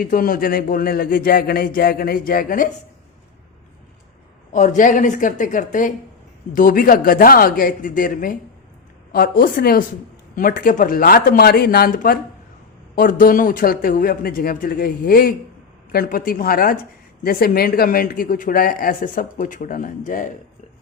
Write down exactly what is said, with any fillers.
दोनों जने बोलने लगे जय गणेश जय गणेश जय गणेश। और जय गणेश करते करते धोबी का गधा आ गया इतनी देर में, और उसने उस मटके पर लात मारी नांद पर, और दोनों उछलते हुए अपनी जगह पर चले गए। हे गणपति महाराज, जैसे मेंढक का मेंढकी को छुड़ाया ऐसे सबको छुड़ाना। जय